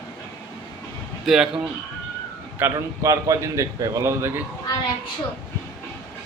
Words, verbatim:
তো এখন কার্টুন আর কয়দিন দেখবে বলো তো দেখি? আর একশো।